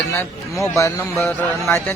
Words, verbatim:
नाही, mobile number नाही.